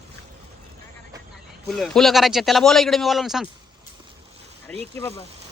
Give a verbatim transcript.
फुलं फुलं करायचे त्याला बोला इकडे मी बोलावून सांग. अरे की बाबा